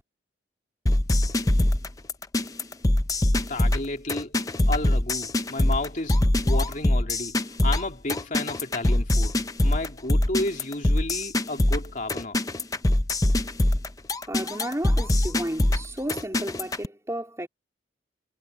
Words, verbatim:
Tag a little al ragu. My mouth is watering already. I'm a big fan of Italian food. My go-to is usually a good carbonara. Carbonara is divine, so simple but yet perfect.